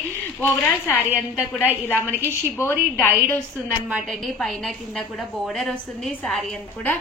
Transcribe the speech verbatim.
Overall sari అంతా కూడా ఇలా మనకి షిబోరి డైడ్ వస్తుంది అనమాట అండి. పైన కింద కూడా బోర్డర్ వస్తుంది. శారీ అంతా కూడా